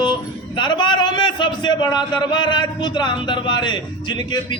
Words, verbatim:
तो दरबारों में सबसे बड़ा दरबार राजपूत राम दरबार है, जिनके